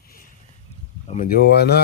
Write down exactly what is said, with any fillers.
અમે જોવા ના